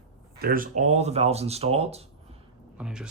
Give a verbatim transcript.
There's all the valves installed. Let me just